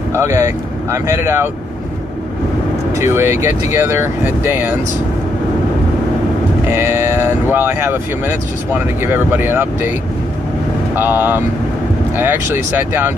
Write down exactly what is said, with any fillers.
Okay, I'm headed out to a get-together at Dan's, and while I have a few minutes, just wanted to give everybody an update. Um, I actually sat down